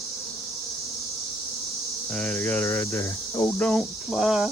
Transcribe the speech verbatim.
All right, I got her right there. Oh, don't fly.